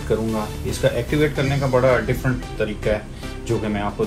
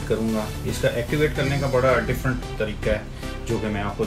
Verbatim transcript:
करूँगा। इसका एक्टिवेट करने का बड़ा डिफरेंट तरीका है जो कि मैं आपको